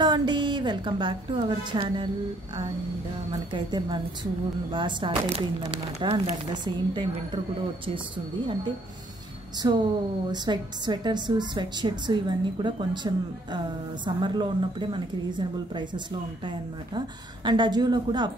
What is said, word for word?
Hello అండి, welcome back to our channel. And మనకైతే మంచు బాగా స్టార్ట్ అయిపోయిందనమాట. And at the same time winter కూడా వచ్చేస్తుంది. అంటే so sweat sweaters sweat shirts ఇవన్నీ కూడా కొంచెం సమ్మర్లో ఉన్నప్పుడే మనకి రీజనబుల్ ప్రైసెస్లో ఉంటాయన్నమాట. అండ్ అజియోలో కూడా